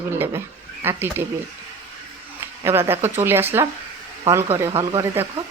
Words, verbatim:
Table নেবে আর টি table. এবার দেখো চলে আসলাম হল ঘরে। হল ঘরে দেখো